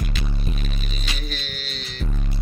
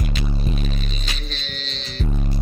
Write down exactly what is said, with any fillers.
(no speech)